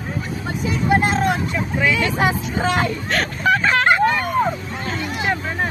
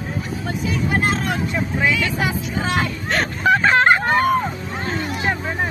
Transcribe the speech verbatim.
Mag-shake pa na ron, syempre. Subscribe. Syempre na.